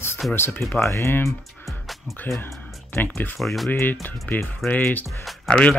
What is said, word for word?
It's the recipe by him. Okay, think before you eat, beef raised. I really